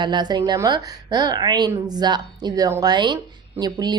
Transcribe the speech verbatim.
அல்லா சரிங்களாம்மா. ஐன் ஜா இது ஐன் இங்கே புள்ளி